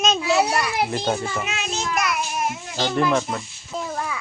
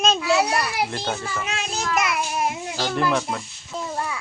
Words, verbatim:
Lita, lita. Adi mat mat.